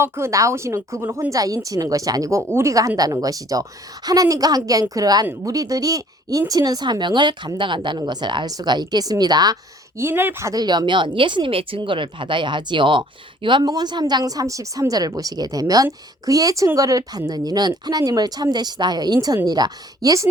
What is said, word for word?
그 나오시는 그분 혼자 인치는 것이 아니고 우리가 한다는 것이죠. 하나님과 함께한 그러한 무리들이 인치는 사명을 감당한다는 것을 알 수가 있겠습니다. 인을 받으려면 예수님의 증거를 받아야 하지요. 요한복음 삼 장 삼십삼 절을 보시게 되면 그의 증거를 받는 이는 하나님을 참되시다 하여 인쳤느니라. 예수님